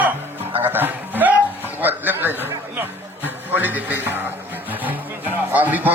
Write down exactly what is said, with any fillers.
Angkatan. What? Left, right. Only the face. On the